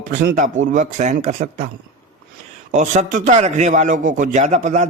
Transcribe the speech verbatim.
प्रसन्नतापूर्वक सहन कर सकता हूँ और शत्रुता रखने वालों को कुछ ज्यादा पदार्थ